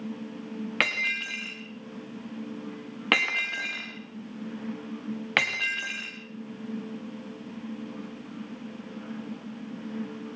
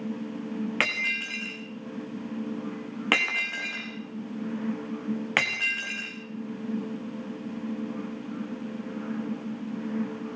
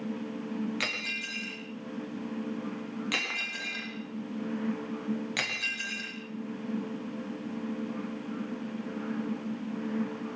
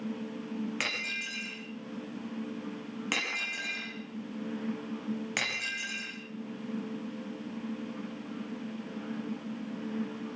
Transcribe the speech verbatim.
(no speech)